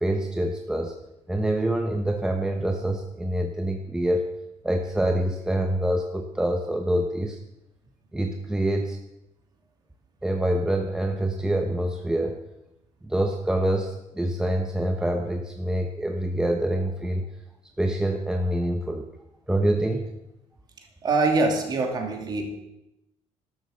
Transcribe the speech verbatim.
pale shades plus. When everyone in the family dresses in ethnic wear like saris, lehengas, kurtas, or dhotis, it creates a vibrant and festive atmosphere. Those colors, designs, and fabrics make every gathering feel special and meaningful. Don't you think? Uh, yes, you are completely